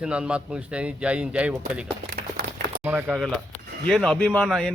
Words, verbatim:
ನಾನು ಮಾತು ಮುಗಿಸ್ತೇನೆ. ಜೈ ಹಿಂದ್, ಜೈ ಒಕ್ಕಲಿಗ. ಮಾಡೋಕ್ಕಾಗಲ್ಲ. ಏನು ಅಭಿಮಾನ ಏನು